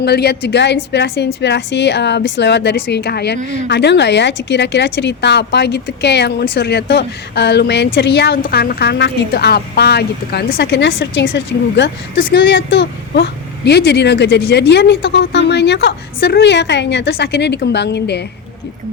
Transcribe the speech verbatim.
ngelihat juga inspirasi-inspirasi uh, habis lewat dari Sungai Kahayan. Hmm. Ada nggak ya kira-kira cerita apa gitu kayak yang unsurnya tuh hmm. uh, lumayan ceria untuk anak-anak yeah, gitu yeah. apa gitu kan. Terus akhirnya searching-searching Google, terus ngeliat tuh, wah dia jadi naga jadi-jadian nih tokoh utamanya, kok seru ya kayaknya. Terus akhirnya dikembangin deh gitu.